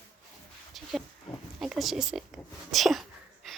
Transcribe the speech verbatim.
Arkadaşlar ise